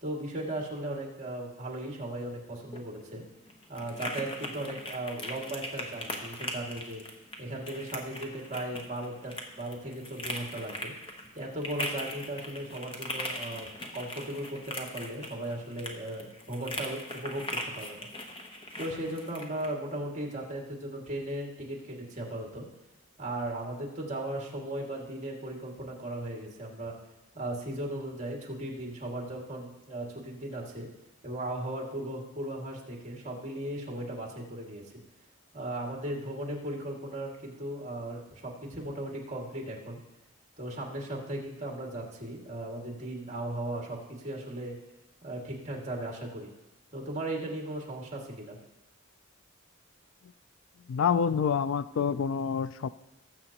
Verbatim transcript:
তো বিষয়টা আসলে অনেক ভালোই, সবাই অনেক পছন্দ করেছে। যাতায়াত কিন্তু অনেক লম্বা একটা জার্নি, কিন্তু জানেন যে এখান থেকে স্বাধীন যেতে প্রায় বারোটা বারো থেকে চোদ্দ ঘন্টা লাগে। এত বড় জার্নিটা আসলে সবার জন্য কমফোর্টেবল করতে না পারলে সবাই আসলে ভ্রমণটা উপভোগ করতে পারবে না। তো সেই জন্য আমরা মোটামুটি যাতায়াতের জন্য ট্রেনে টিকিট কেটেছি আপাতত। আর আমাদের তো যাওয়ার সময় বা দিনের পরিকল্পনা করা হয়ে গেছে। আমরা সিজন অনুযায়ী ছুটির দিন, সবার যখন ছুটির দিন আছে এবং আবহাওয়ার পূর্ব পূর্বাভাস দেখে সব মিলিয়ে সময়টা বাছাই করে নিয়েছি। আমাদের ভ্রমণের পরিকল্পনার কিন্তু সব কিছু মোটামুটি কমপ্লিট এখন। তো সামনের সপ্তাহে কিন্তু আমরা যাচ্ছি, আমাদের দিন, আবহাওয়া সব কিছুই আসলে ঠিকঠাক যাবে আশা করি। তো তোমার এটা নিয়ে কোনো সমস্যা আছে কিনা? না বন্ধু, আমার তো কোনো সব